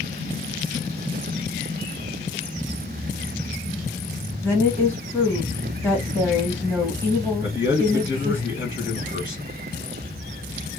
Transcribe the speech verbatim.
Then it is proved that there is no evil that he entered in it. He entered in person.